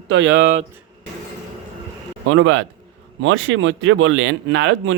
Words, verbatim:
তয়ত। অনুবাদ। মহর্ষি মৈত্রেয় বললেন, নারদ মুনি